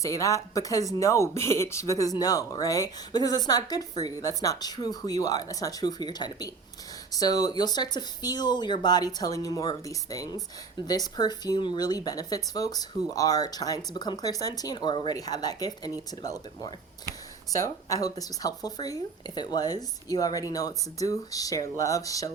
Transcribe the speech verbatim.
say that? Because no, bitch, because no, right? Because it's not good for you. That's not true of who you are. That's not true of who you're trying to be. So you'll start to feel your body telling you more of these things. This perfume really benefits folks who are trying to become clairsentient or already have that gift and need to develop it more. So I hope this was helpful for you. If it was, you already know what to do. Share love, show